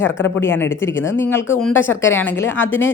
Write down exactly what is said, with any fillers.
ശർക്കരപ്പൊടിയാണ് എടുത്തിരിക്കുന്നത്. നിങ്ങൾക്ക് ഉണ്ട ശർക്കരയാണെങ്കിൽ അതിന്